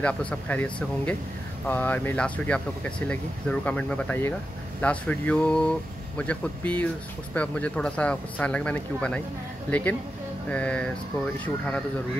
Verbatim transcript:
आप लोग सब खैरियत से होंगे। और मेरी लास्ट वीडियो आप लोगों को कैसी लगी ज़रूर कमेंट में बताइएगा। लास्ट वीडियो मुझे ख़ुद भी उस पर मुझे थोड़ा सा गुस्सा लगा मैंने क्यों बनाई, लेकिन इसको इशू उठाना तो ज़रूरी